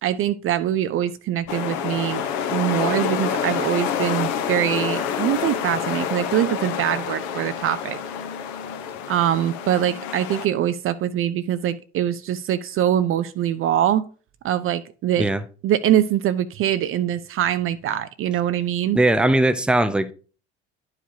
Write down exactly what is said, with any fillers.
I think that movie always connected with me more is because I've always been very I wouldn't say fascinated, 'cause I feel like that's a bad word for the topic. Um, but, like, I think it always stuck with me because, like, it was just, like, so emotionally raw of, like, the Yeah. the innocence of a kid in this time like that, you know what I mean? Yeah, I mean, that sounds like